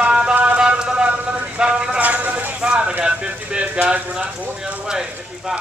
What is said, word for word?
We got fifty bed guys. We're not pulling the other way. fifty-five.